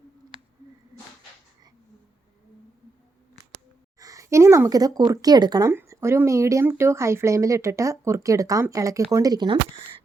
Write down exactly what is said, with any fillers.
ഇനി നമുക്കിത് കുറുക്കിയെടുക്കണം. ഒരു മീഡിയം ടു ഹൈ ഫ്ലെയിമിൽ ഇട്ടിട്ട് കുറുക്കിയെടുക്കാം. ഇളക്കിക്കൊണ്ടിരിക്കണം.